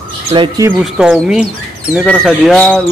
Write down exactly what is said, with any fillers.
leci bustomi ini tersedia